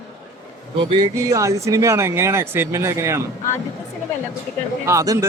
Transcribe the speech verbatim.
ഗോപികയ്ക്ക് ആദ്യ സിനിമയാണ്, എങ്ങനെയാണ് എക്സൈറ്റ്മെന്റ് എങ്ങനെയാണ്? അതുണ്ട്.